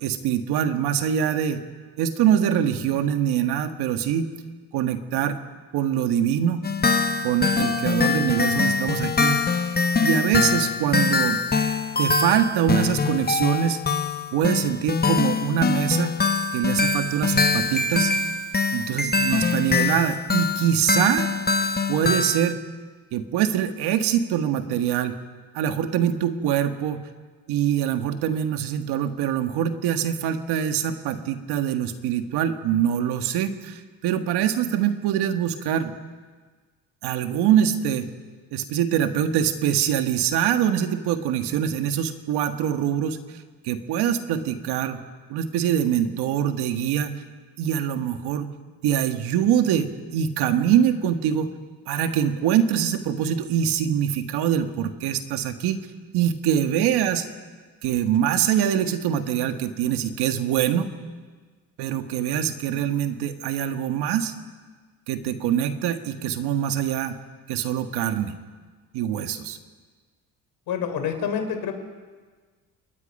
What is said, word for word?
espiritual, más allá de, esto no es de religiones ni de nada, pero sí conectar con lo divino, con el creador del universo donde estamos aquí. Y a veces cuando te falta una de esas conexiones, puedes sentir como una mesa que le hace falta unas patitas, entonces no está nivelada. Y quizá puede ser que puedes tener éxito en lo material, a lo mejor también tu cuerpo, y a lo mejor también, no sé si en tu alma, pero a lo mejor te hace falta esa patita de lo espiritual, no lo sé. Pero para eso también podrías buscar algún este, especie de terapeuta especializado en ese tipo de conexiones, en esos cuatro rubros, que puedas platicar, una especie de mentor, de guía, y a lo mejor te ayude y camine contigo para que encuentres ese propósito y significado del por qué estás aquí, y que veas que más allá del éxito material que tienes y que es bueno, pero que veas que realmente hay algo más que te conecta y que somos más allá que solo carne y huesos. Bueno, honestamente creo,